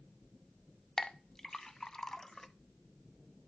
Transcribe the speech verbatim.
(no speech)